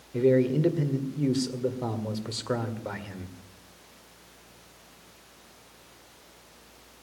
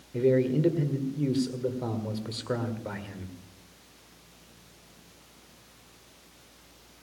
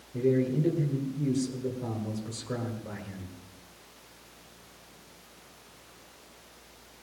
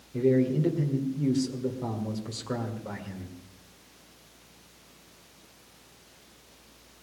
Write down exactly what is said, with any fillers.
A very independent use of the thumb was prescribed by him.